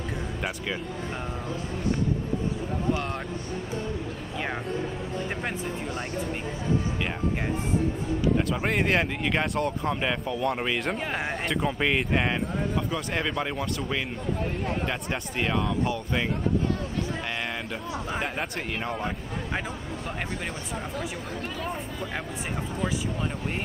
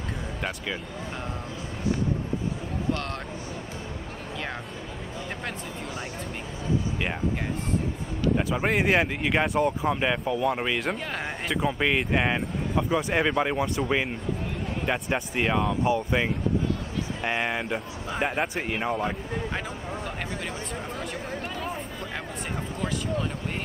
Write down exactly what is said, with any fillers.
good. That's good. Um, but yeah, it depends if you like to make. Yeah. Guys. That's right. But in the end, you guys all come there for one reason. Yeah. To compete, and of course everybody wants to win. That's that's the um, whole thing. And that, that's it, you know, like. I don't. Everybody wants to. Of course, you. I would say, of course, you want to win.